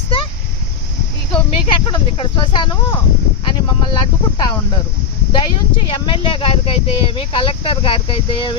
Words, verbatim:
ఇక మీకు ఎక్కడుంది ఇక్కడ శ్మశానము అని మమ్మల్ని అడ్డుకుంటా ఉండరు. దయించి ఎమ్మెల్యే గారికి అయితే ఏమి, కలెక్టర్ గారికి అయితే ఏమి